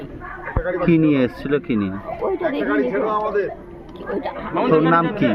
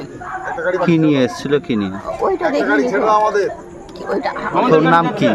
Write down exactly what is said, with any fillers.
কি নিয়ে এসেছিল? কি নিয়ে? ওইটা দেখি। তোর নাম কি?